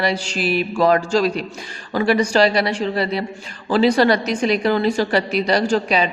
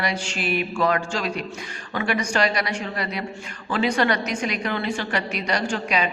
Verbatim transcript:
Sheep God जो भी थे उनको डिस्ट्रॉय करना शुरू कर दिया। उन्नीस सौ उनतीस से लेकर उन्नीस सौ इकतीस तक जो कैट